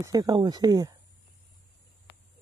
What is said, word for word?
C'est pas où c'est.